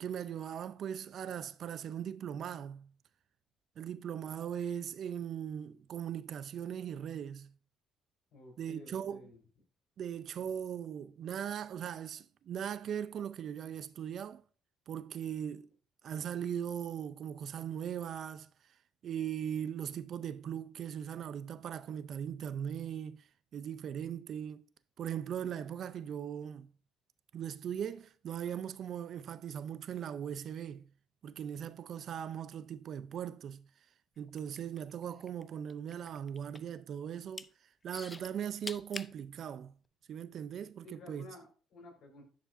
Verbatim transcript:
que me ayudaban pues a las- para hacer un diplomado. El diplomado es en comunicaciones y redes. Ok, De ok. hecho, de hecho, nada, o sea, es nada que ver con lo que yo ya había estudiado, porque han salido como cosas nuevas, eh, los tipos de plug que se usan ahorita para conectar internet es diferente. Por ejemplo, en la época que yo, yo estudié, no habíamos como enfatizado mucho en la U S B, porque en esa época usábamos otro tipo de puertos. Entonces me ha tocado como ponerme a la vanguardia de todo eso. La verdad me ha sido complicado, ¿sí me entendés? Porque Mira, pues, una, una pregunta.